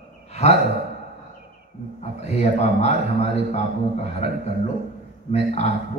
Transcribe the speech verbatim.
हर हे अपामार्ग हमारे पापों का हरण कर लो, मैं आपको